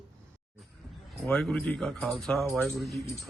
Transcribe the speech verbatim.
ਵਾਹਿਗੁਰੂ ਜੀ ਕਾ ਖਾਲਸਾ, ਵਾਹਿਗੁਰੂ ਜੀ ਕੀ